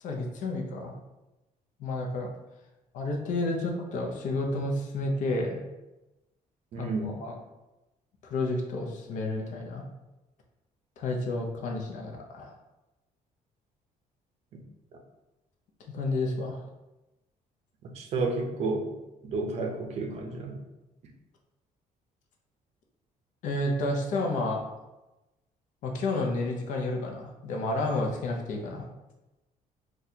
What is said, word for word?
さ月曜日か。まあだから、ある程度ちょっと仕事も進めて、あの、うん。まあプロジェクトを進めるみたいな、体調を管理しながら、って感じですわ。明日は結構、どう早く起きる感じなの？えーっと、明日はまあ、まあ、今日の寝る時間によるかな。でもアラームはつけなくていいかな。